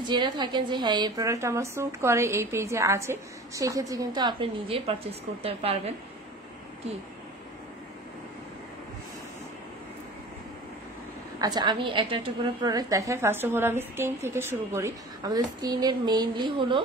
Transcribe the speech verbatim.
জেনে থাকেন যে হ্যাঁ এই প্রোডাক্ট আমার স্যুট করে এই পেজে আছে, সেই ক্ষেত্রে কিন্তু আপনি নিজেই পারচেজ করতে পারবেন। কি আচ্ছা আমি একটা একটা করে প্রোডাক্ট দেখাই। ফার্স্ট অফ অল আমি স্কিন থেকে শুরু করি। আমাদের স্কিনের মেইনলি হলো